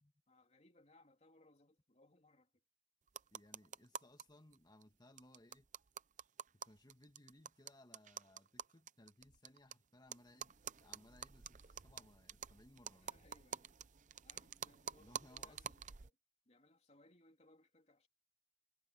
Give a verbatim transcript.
غريبة ان انا عملتها مرة وظبطت من اول مرة كده. يعني لسه اصلا عملتها اللي هو ايه، كنت بشوف فيديو ريل كده على تيك توك ثلاثين ثانية حرفيا عمال اعيد عمال اعيد طبعا سبعين مرة. ايوه اللي هو اصلا بيعملها في ثواني وانت بقى محتاج عشان